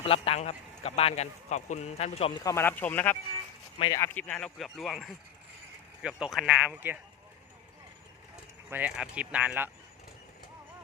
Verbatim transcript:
รับตังค์ครับกลับบ้านกันขอบคุณท่านผู้ชมที่เข้ามารับชมนะครับไม่ได้อัพคลิปนานเราเกือบล่วงเกือบตกคันนาเมื่อกี้ไม่ได้อัพคลิปนานแล้ว